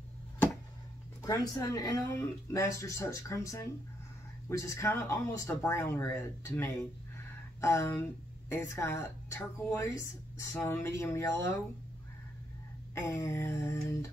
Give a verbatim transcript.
crimson in them, Master's Touch Crimson, which is kind of almost a brown red to me. Um, it's got turquoise, some medium yellow, and